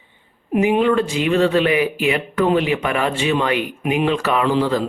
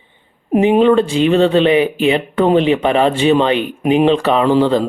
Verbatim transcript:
നിങ്ങളുടെ ജീവിതത്തിലെ ഏറ്റവും വലിയ പരാജയമായി നിങ്ങൾ കാണുന്നത്